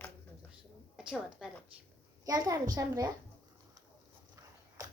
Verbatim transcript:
Açamadım, ben açayım. Gel tanem sen buraya.